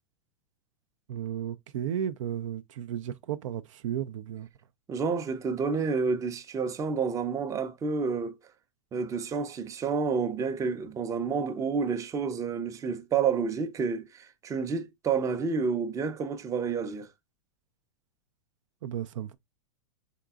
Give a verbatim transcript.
Euh, ok, bah, tu veux dire quoi par absurde ou bien? Genre, je vais te donner euh, des situations dans un monde un peu euh, euh, de science-fiction ou bien que dans un monde où les choses euh, ne suivent pas la logique et tu me dis ton avis euh, ou bien comment tu vas réagir. Ah bah, ça me va.